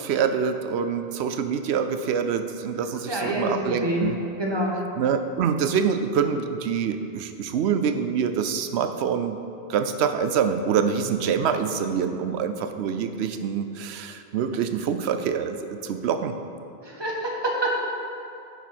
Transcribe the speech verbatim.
gefährdet und Social Media gefährdet, lassen sich Ja, so immer ablenken. irgendwie, genau. Ne? Deswegen können die Sch Schulen wegen mir das Smartphone ganzen Tag einsammeln oder 'n riesen Jammer installieren, um einfach nur jeglichen möglichen Funkverkehr z zu blocken.